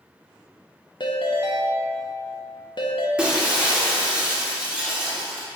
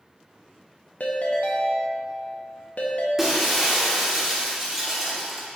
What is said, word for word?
(no speech)